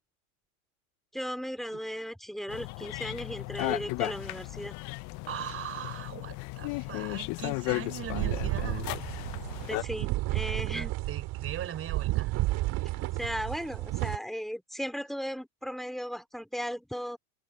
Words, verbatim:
Yo me gradué de bachiller a los quince años y entré Alright, directo a la universidad. Oh, what the fuck. Yeah, she sounded very despondent at the end. Sí, eh, Te creo la media vuelta. o sea, bueno, o sea, eh, siempre tuve un promedio bastante alto